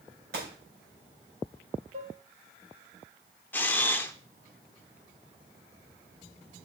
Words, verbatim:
(no speech)